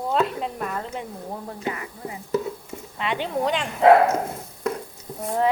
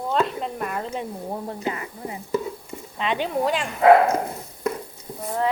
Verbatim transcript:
โอ้ยมันหมาหรือเป็นหมูมันเบิ่งดากเมื่อนั้นหมาหรือหมูนั่นเฮ้ย